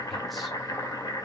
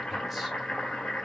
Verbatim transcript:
Hits.